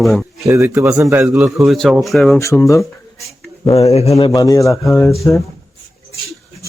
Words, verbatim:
এই দেখতে পাচ্ছেন টাইলস গুলো খুবই চমৎকার এবং সুন্দর এখানে বানিয়ে রাখা হয়েছে।